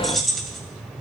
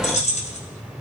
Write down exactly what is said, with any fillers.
(no speech)